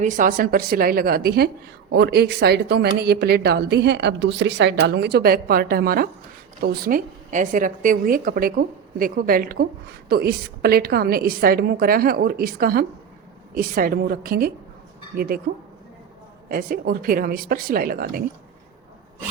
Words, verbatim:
इस आसन पर सिलाई लगा दी है और एक साइड तो मैंने ये प्लेट डाल दी है। अब दूसरी साइड डालूंगी जो बैक पार्ट है हमारा, तो उसमें ऐसे रखते हुए कपड़े को देखो बेल्ट को, तो इस प्लेट का हमने इस साइड मुंह करा है और इसका हम इस साइड मुंह रखेंगे, ये देखो ऐसे, और फिर हम इस पर सिलाई लगा देंगे।